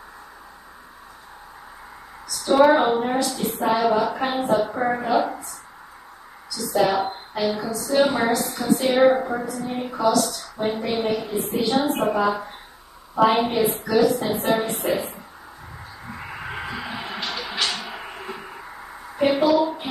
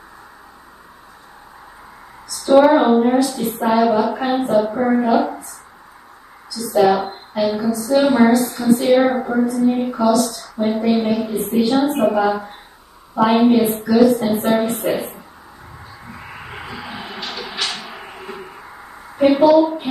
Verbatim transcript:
Store owners decide what kinds of products to sell, and consumers consider opportunity cost when they make decisions about buying these goods and services. People